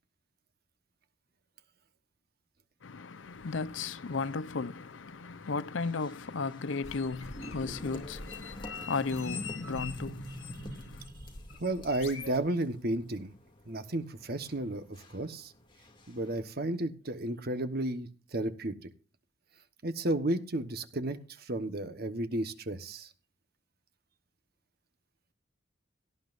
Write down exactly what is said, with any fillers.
That's wonderful. What kind of uh, creative pursuits are you drawn to? Well, I dabble in painting, nothing professional, o- of course, but I find it uh, incredibly therapeutic. It's a way to disconnect from the everyday stress.